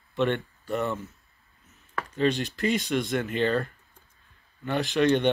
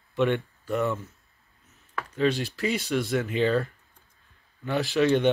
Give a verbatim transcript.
but it um, there's these pieces in here, and I'll show you that.